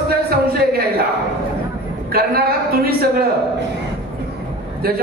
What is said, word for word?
संशय घ्यायला करणारा तुम्ही सगळं.